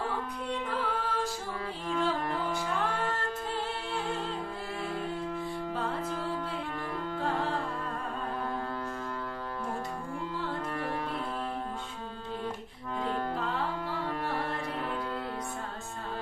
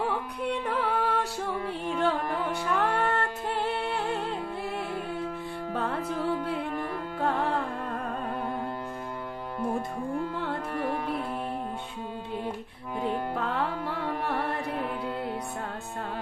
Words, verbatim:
অখিল সমীরণ সাথে বাজবে নৌকা মধু মাধবী সুরে রে পা মা রে রে সা সা।